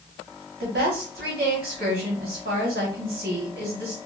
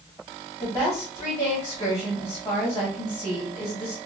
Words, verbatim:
The best three day excursion, as far as I can see, is the